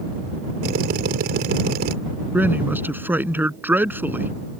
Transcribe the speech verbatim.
Rennie must have frightened her dreadfully.